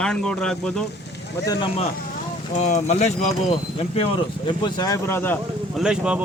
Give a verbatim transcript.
ನಾರಾಯಣಗೌಡರು ಆಗ್ಬೋದು ಮತ್ತು ನಮ್ಮ ಮಲ್ಲೇಶ್ ಬಾಬು ಎಂ ಪಿ ಅವರು ಎಂ ಪಿ ಸಾಹೇಬರಾದ ಮಲ್ಲೇಶ್ ಬಾಬು